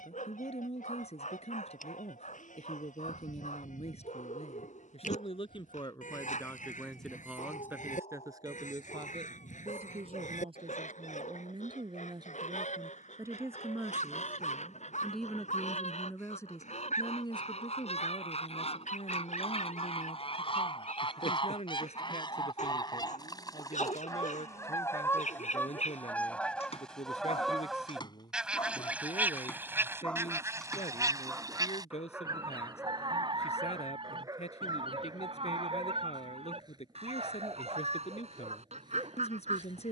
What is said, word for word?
You would in all cases be comfortably off if you were working in an unwasteful way. You're certainly looking for it, replied the doctor, glancing at Paul and stuffing his stethoscope into his pocket. Vertication of the master is more ornamental than that of the workman, but it is commercial still, and even at the ancient universities, learning is but little regarded unless it can in the long run be made to pay. He's not an aristocrat to the fingertips. I'll give up all my work, turn Catholic, and go into a memory, which will distress you exceedingly. In clear awake, suddenly sweating those queer ghosts of the past, she sat up and, catching the indignant Spaniard by the collar, looked with a queer sudden interest at the newcomer. This must be considered